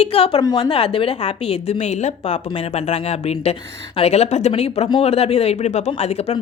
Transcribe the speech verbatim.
அப்புறம் வந்து அதை விட ஹாப்பி எதுவுமே இல்லை. பார்ப்போம் என்ன பண்ணுறாங்க அப்படின்ட்டு. நாளைக்கெல்லாம் பத்து மணிக்கு ப்ரொமோ வருது அப்படியே வெயிட் பண்ணி பார்ப்போம். அதுக்கப்புறம்